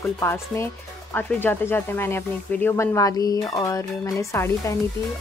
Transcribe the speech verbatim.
बिल्कुल पास में। और फिर जाते जाते मैंने अपनी एक वीडियो बनवा ली और मैंने साड़ी पहनी थी